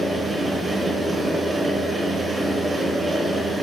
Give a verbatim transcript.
(no speech)